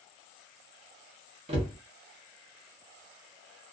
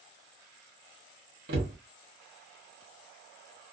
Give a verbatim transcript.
(no speech)